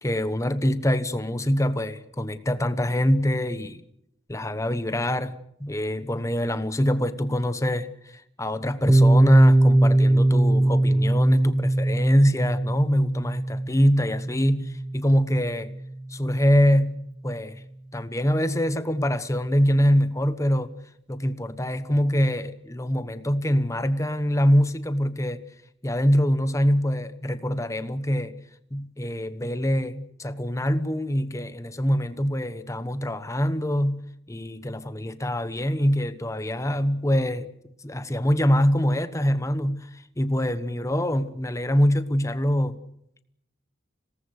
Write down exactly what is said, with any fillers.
que un artista y su música pues conecte a tanta gente y las haga vibrar. Eh, por medio de la música pues tú conoces a otras personas compartiendo tus opiniones, tus preferencias, ¿no? Me gusta más este artista y así. Y como que surge pues también a veces esa comparación de quién es el mejor, pero lo que importa es como que los momentos que enmarcan la música porque ya dentro de unos años pues recordaremos que eh, Bele sacó un álbum y que en ese momento pues estábamos trabajando y que la familia estaba bien y que todavía pues hacíamos llamadas como estas, hermano. Y pues mi bro, me alegra mucho escucharlo